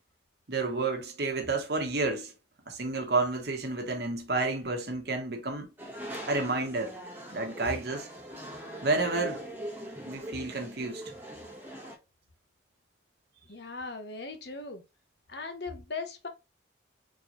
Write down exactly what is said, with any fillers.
Their words stay with us for years. A single conversation with an inspiring person can become a reminder that guides us whenever we feel confused. Yeah, very true. And the best part